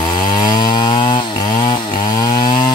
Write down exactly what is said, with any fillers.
(no speech)